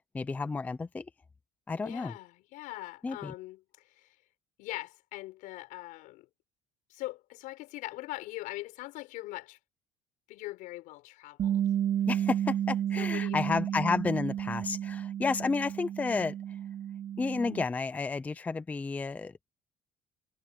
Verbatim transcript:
Maybe have more empathy? I don't know. Yeah, yeah, Maybe. um, yes, and the, um so so I could see that. What about you? I mean, it sounds like you're much but you're very well traveled. So what do I you have I have been in the past. Yes, I mean, I think that y and again, I I I do try to be, uh